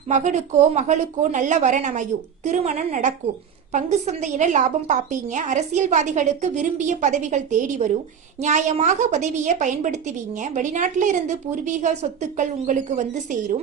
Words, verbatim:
மகனுக்கோ மகளுக்கோ நல்ல வரன் அமையும், திருமணம் நடக்கும், பங்கு சந்தையில லாபம் பாப்பீங்க, அரசியல்வாதிகளுக்கு விரும்பிய பதவிகள் தேடி வரும், நியாயமாக பதவியை பயன்படுத்துவீங்க, வெளிநாட்டுல இருந்து பூர்வீக சொத்துக்கள் உங்களுக்கு வந்து சேரும்,